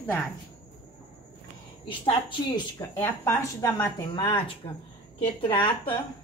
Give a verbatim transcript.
Estatística é a parte da matemática que trata